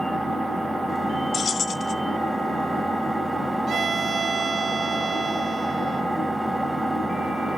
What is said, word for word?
(no speech)